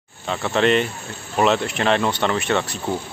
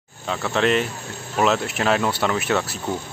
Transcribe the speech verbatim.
Tak a tady pohled ještě na jedno stanoviště taxíku.